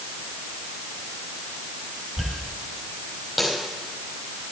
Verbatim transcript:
(no speech)